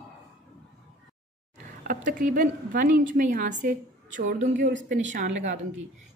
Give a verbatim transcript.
अब तकरीबन one inch मैं यहाँ से छोड़ दूंगी और इस पर निशान लगा दूंगी।